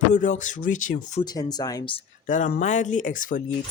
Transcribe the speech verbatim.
products rich in fruit enzymes that are mildly exfoliating.